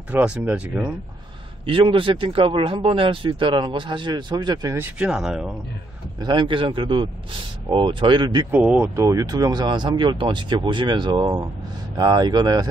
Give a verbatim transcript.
들어갔습니다 지금. 예. 이 정도 세팅 값을 한 번에 할 수 있다는 거 사실 소비자 입장에서 쉽진 않아요. 예. 사장님께서는 그래도 어, 저희를 믿고 또 유튜브 영상 한 삼 개월 동안 지켜보시면서 야 이거 내가